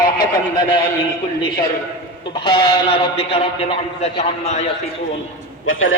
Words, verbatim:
راحة لنا من كل شر. سبحان ربك رب العزة عما يصفون وسلام